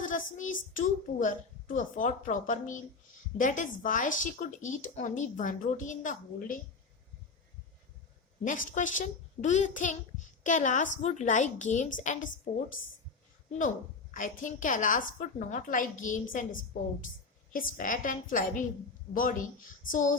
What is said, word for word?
Rasmi is too poor to afford proper meal. That is why she could eat only one roti in the whole day. Next question. Do you think Kailash would like games and sports? No, I think Kailash would not like games and sports. His fat and flabby body shows